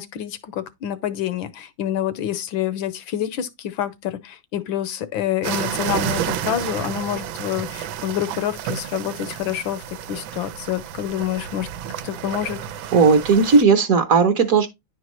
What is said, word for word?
критику как нападение. Именно вот если взять физический фактор и плюс, э, эмоциональную эту фразу, она может, э, в группировке сработать хорошо в такие ситуации. Вот как думаешь, может, это поможет? О, это интересно. А руки долж